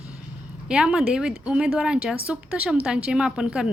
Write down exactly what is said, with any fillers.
यामध्ये विद उमेदवारांच्या सुप्त क्षमतांचे मापन करणे